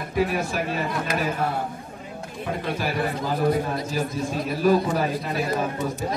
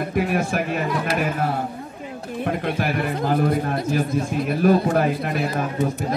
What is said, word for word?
Continuous ಆಗಿ ಹಿನ್ನಡೆಯನ್ನ ಪಡ್ಕೊಳ್ತಾ ಇದ್ದಾರೆ ಮಾಲೂರಿನ ಜಿಎಫ್ಜಿಸಿ. ಎಲ್ಲೂ ಕೂಡ ಹಿನ್ನಡೆಯನ್ನ ಅನುಭವಿಸ್ತಿಲ್ಲ.